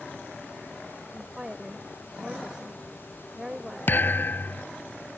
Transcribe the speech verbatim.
Quietly, noiselessly, very well.